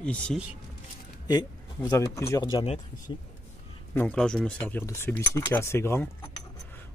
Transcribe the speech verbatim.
ici et vous avez plusieurs diamètres ici. Donc là je vais me servir de celui-ci qui est assez grand